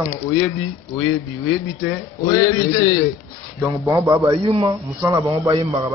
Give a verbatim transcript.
oyebi oyebi oyebi te oyebi te donc bon baba yuma musala bango bayemba